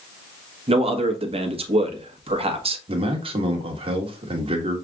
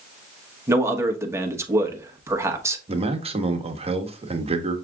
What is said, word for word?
No other of the bandits would, perhaps. The maximum of health and vigor